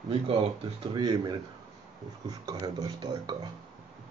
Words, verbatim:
Mika aloitti striimin joskus kaksitoista aikaa.